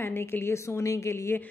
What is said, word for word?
रहने के लिए, सोने के लिए